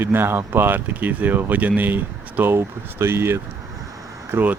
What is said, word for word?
Від нього пар такий з його водяний стовп стоїть. Круто.